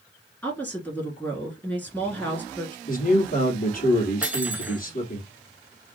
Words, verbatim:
Opposite the little grove, in a small house perched... His newfound maturity seemed to be slipping.